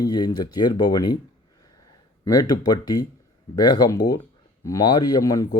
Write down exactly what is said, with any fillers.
இங்கே இந்த தேர்பவனி மேட்டுப்பட்டி, பேகம்பூர் மாரியம்மன் கோவில்